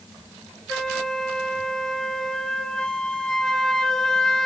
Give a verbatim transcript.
(no speech)